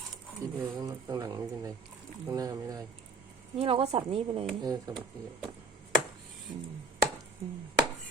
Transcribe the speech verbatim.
ที่เดียวข้างหลังไม่เป็นไรข้างหน้าไม่ได้นี่เราก็สับนี่ไปเลยเออสับนี่